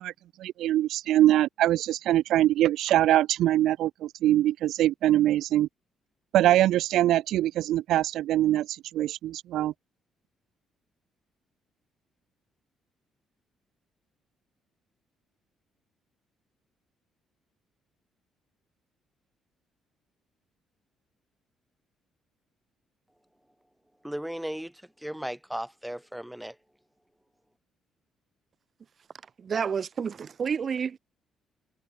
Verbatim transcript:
I completely understand that. I was just kind of trying to give a shout out to my medical team because they've been amazing. But I understand that too because in the past I've been in that situation as well. Lorena, you took your mic off there for a minute. That was completely